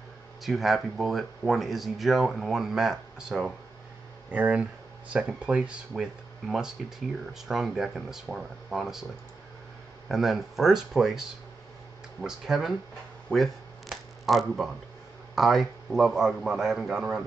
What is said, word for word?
two Happy Bullet, one Izzy Joe, and one Matt. So Aaron, second place with Musketeer. Strong deck in this format, honestly. And then first place was Kevin with Agubond. I love Agubond. I haven't gone around